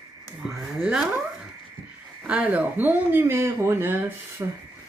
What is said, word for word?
Voilà. Alors, mon numéro neuf.